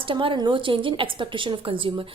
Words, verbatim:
customer and no change in expectation of consumer.